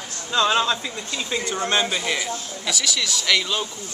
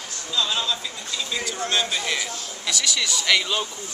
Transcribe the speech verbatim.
No, and I think the key thing to remember here is this is a local